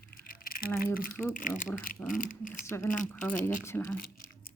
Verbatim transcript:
Wallahi rufud oo qurux badan inkastoo cilaanka xoogaa iga jilcan.